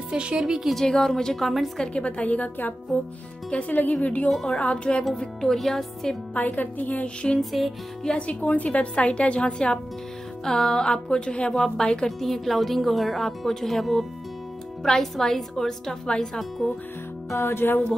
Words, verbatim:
इसे शेयर भी कीजिएगा और मुझे कमेंट्स करके बताइएगा कि आपको कैसी लगी वीडियो, और आप जो है वो विक्टोरिया से बाय करती हैं, शीन से, या ऐसी कौन सी वेबसाइट है जहाँ से आप आ, आपको जो है वो आप बाय करती हैं क्लाउडिंग, और आपको जो है वो प्राइस वाइज और स्टफ वाइज आपको आ, जो है वो